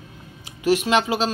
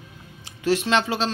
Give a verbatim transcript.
तो इसमें आप लोग का